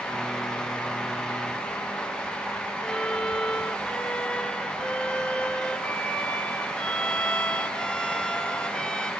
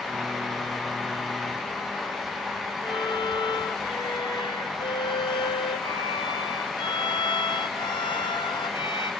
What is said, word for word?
(no speech)